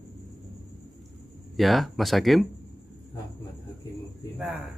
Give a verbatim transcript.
Ya, Mas Hakim. Ahmad Hakim. Nah,